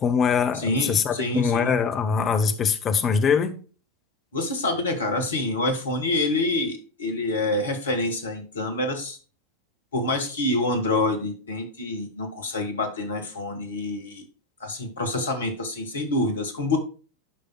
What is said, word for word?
Como é, você Sim, sabe sim, como sim. é a- as especificações dele? Você sabe, né, cara? Assim, o iPhone ele, ele é referência em câmeras. Por mais que o Android tente, não consegue bater no iPhone e assim, processamento assim, sem dúvidas.